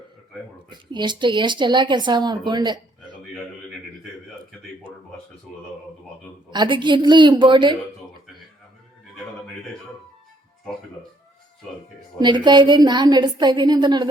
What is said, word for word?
ಎಷ್ಟು ಎಷ್ಟೆಲ್ಲ ಕೆಲಸ ಮಾಡ್ಕೊಂಡೆ. ಅದಕ್ಕಿಂತಲೂ ಇಂಪಾರ್ಟೆಂಟ್ ನಡೀತಾ ಇದೆ, ನಾನು ನಡೆಸ್ತಾ ಇದ್ದೀನಿ ಅಂತ ನಡೆದ